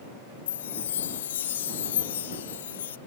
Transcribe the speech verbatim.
(no speech)